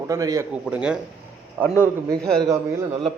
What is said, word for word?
உடனடியாக கூப்பிடுங்க. அன்னூருக்கு மிக அருகாமையில் நல்ல